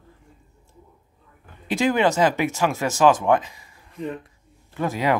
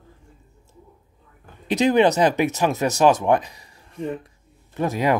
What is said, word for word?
You do realise they have big tongues for their size, right? Yeah. Bloody hell.